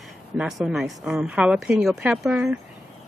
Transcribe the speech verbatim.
Not so nice. Um, jalapeno pepper.